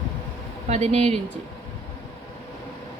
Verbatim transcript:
പതിനേഴ് ഇഞ്ച്.